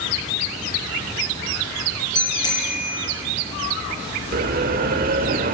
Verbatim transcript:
(no speech)